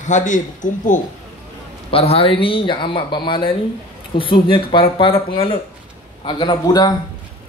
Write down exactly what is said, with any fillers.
hadir berkumpul pada hari ini yang amat bermakna ni, khususnya kepada para penganut agama Buddha